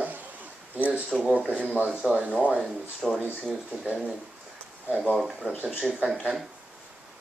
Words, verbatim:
He used to go to him also, you know, in stories he used to tell me about Professor Srikantan.